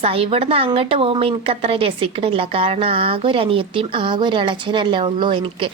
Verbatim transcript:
ഇവിടുന്ന് അങ്ങോട്ട് പോകുമ്പോൾ എനിക്ക് അത്ര രസിക്കണില്ല. കാരണം ആകെ ഒരു അനിയത്തിയും ആകെ ഒരു ഇളച്ചനല്ലേ ഉള്ളൂ എനിക്ക്.